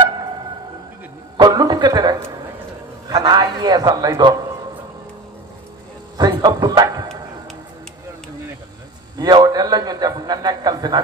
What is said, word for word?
kon lu dikkati rek xanaa yeesal lay doon sëñ Abdou Mbacke yow de la ñu def nga nekkal fi nag